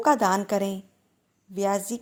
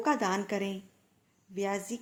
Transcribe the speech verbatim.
का दान करें। व्यास जी